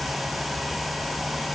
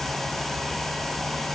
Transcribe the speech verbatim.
(no speech)